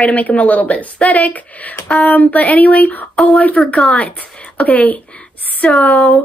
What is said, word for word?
try to make them a little bit aesthetic. Um, but anyway, oh, I forgot. Okay, so